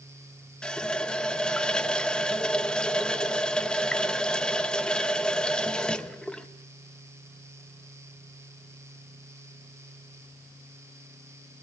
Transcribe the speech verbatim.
(no speech)